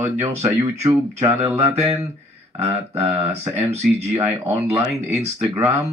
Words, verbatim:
nyo sa YouTube channel natin at uh, sa M C G I Online, Instagram,